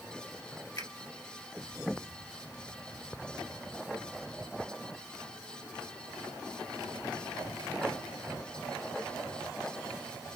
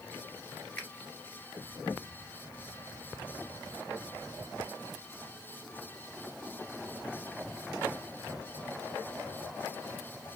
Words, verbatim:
(no speech)